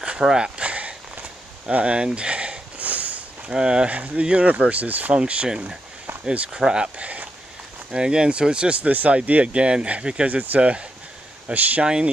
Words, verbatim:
crap. Uh, and uh, the universe's function is crap. And again, so it's just this idea again, because it's a, a shiny